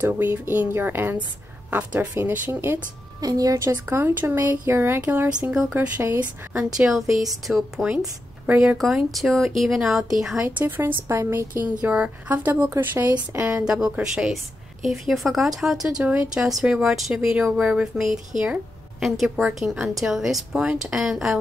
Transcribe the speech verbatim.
to weave in your ends after finishing it. And you're just going to make your regular single crochets until these two points, where you're going to even out the height difference by making your half double crochets and double crochets. If you forgot how to do it, just rewatch the video where we've made here and keep working until this point, and I'll